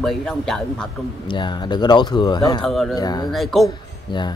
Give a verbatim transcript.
bị đó ông trời ông Phật luôn. Dạ, đừng có đổ thừa. Đổ thừa rồi dạ. Đây cứu. Dạ.